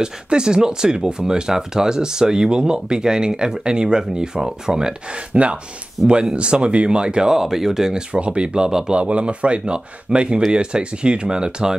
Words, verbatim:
This is not suitable for most advertisers, so you will not be gaining every, any revenue from, from it. Now, when some of you might go, oh, but you're doing this for a hobby, blah, blah, blah. Well, I'm afraid not. Making videos takes a huge amount of time.